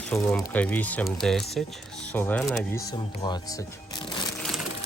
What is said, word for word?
Соломка вісім десять, солена вісім двадцять.